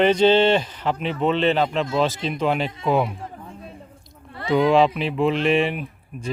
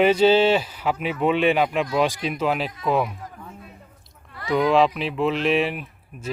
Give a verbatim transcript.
এই যে আপনি বললেন আপনার বয়স কিন্তু অনেক কম, তো আপনি বললেন